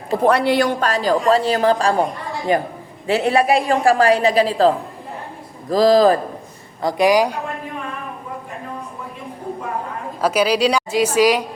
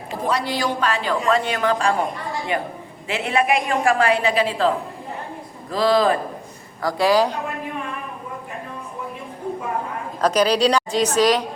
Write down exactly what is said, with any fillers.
Upuan nyo yung paa nyo. Upuan nyo yung mga paa mo. Nyo. Then, ilagay yung kamay na ganito. Good. Okay? Okay, ready na, J C?